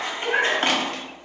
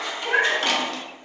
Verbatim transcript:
(no speech)